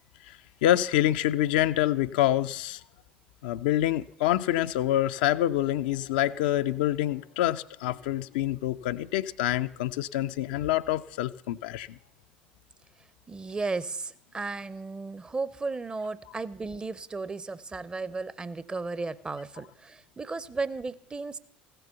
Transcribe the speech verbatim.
Yes, healing should be gentle because uh, building confidence over cyberbullying is like uh, rebuilding trust after it's been broken. It takes time, consistency, and lot of self-compassion. Yes, and hopeful note, I believe stories of survival and recovery are powerful because when victims